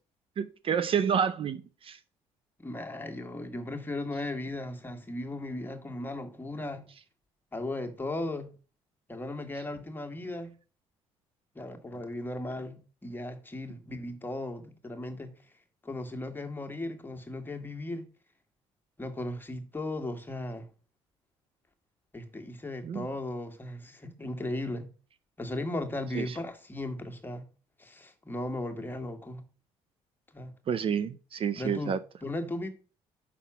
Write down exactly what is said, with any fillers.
Quedó siendo admin. Nah, yo, yo prefiero nueve vidas, o sea, si vivo mi vida como una locura, hago de todo. Ya cuando me quede la última vida, ya me pongo a vivir normal y ya chill, viví todo, literalmente. Conocí lo que es morir, conocí lo que es vivir, lo conocí todo, o sea, este, hice de Mm. todo, o sea, es increíble. Pero ser inmortal, Sí, vivir sí. para siempre, o sea, no me volvería loco. O sea, Pues sí, sí, sí, ponle tú, exacto. ponle tú, vi-